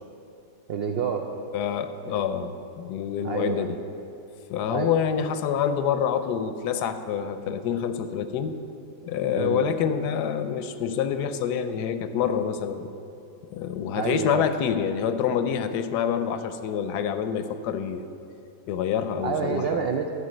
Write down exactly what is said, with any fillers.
الإيجار. ف آه، المعدة دي. أيوه. فهو أيوه. يعني حصل عنده مرة عطل واتلسع في تلاتين خمسة وتلاتين، آه إمم. ولكن ده مش مش ده اللي بيحصل يعني، هي كانت مرة مثلًا، وهتعيش معاه أيوه. بقى كتير يعني، هو التروما دي هتعيش معاه برضه عشر سنين والّا حاجة عقبال ما يفكر ي يغيّرها أو أيوه، هي زي يصلحها. ما قالت